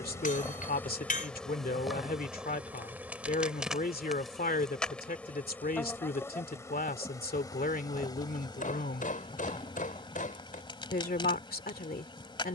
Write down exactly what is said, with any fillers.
stood, opposite each window, a heavy tripod, bearing a brazier of fire that protected its rays through the tinted glass and so glaringly illumined the room. His remarks utterly